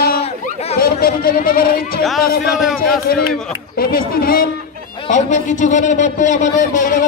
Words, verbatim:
উপস্থিত হন। অল্প কিছুক্ষণের মধ্যে আমাদের